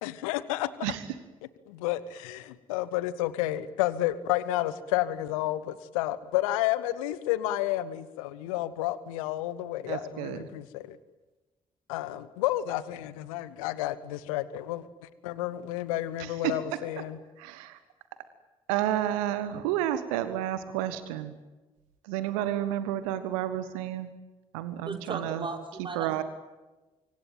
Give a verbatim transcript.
but uh, but it's okay because right now the traffic is all but stopped. But I am at least in Miami, so you all brought me all the way. That's I good. Really appreciate it. Um, what was I saying? Because I, I got distracted. Well, remember? Anybody remember what I was saying? Uh, who asked that last question? Does anybody remember what Doctor Barbara was saying? I'm I'm Just trying to keep her eye.